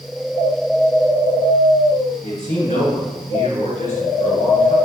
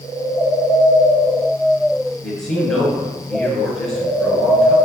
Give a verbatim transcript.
It seemed over, near or distant for a long time.